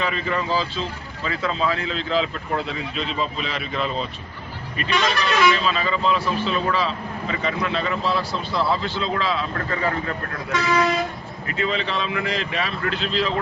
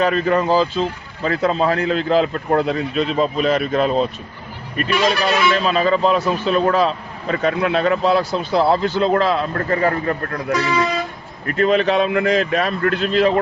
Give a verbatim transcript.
గారి విగ్రహం కావచ్చు, మరి ఇతర మహనీయుల విగ్రహాలు పెట్టుకోవడం జరిగింది. జ్యోతిబా పూలే గారి విగ్రహాలు కావచ్చు. ఇటీవల కాలంలో మా నగరపాలక సంస్థలో కూడా మరి కరీంనగర్ నగరపాలక సంస్థ ఆఫీసులో కూడా అంబేద్కర్ గారి విగ్రహం పెట్టడం జరిగింది. ఇటీవలి కాలంలోనే డ్యామ్ బ్రిడ్జ్ మీద